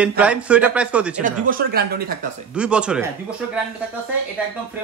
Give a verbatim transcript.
Prime sweater price কত দিচ্ছেন? এটা দুই বছরের গ্যারান্টি থাকতেছে। দুই বছরের? হ্যাঁ দুই বছরের গ্যারান্টি থাকতেছে। এটা একদম